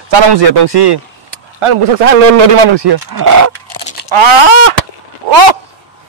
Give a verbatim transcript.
Sana musia tau sih. Kan busak saya lo lo di manusia. Ah, oh.